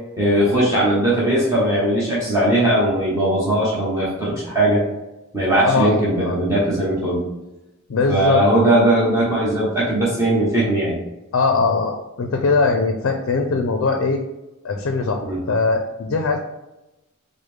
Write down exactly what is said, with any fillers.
آه، يخش على الداتابيس فما يعمليش اكسس عليها او ما يبوظهاش او ما يخترقش حاجه، ما يبعتش لينك اه اه بالداتا زي ما انت قلت. بالظبط. فهو ده ده ده كويس، ده بتاكد بس ايه من فهمي يعني. اه اه اه انت كده يعني فا- فهمت الموضوع ايه بشكل صح. مم. فدي حاجات